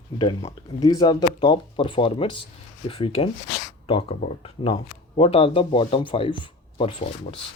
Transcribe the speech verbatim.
Denmark. These are the top performers if we can talk about. Now, what are the bottom five performers?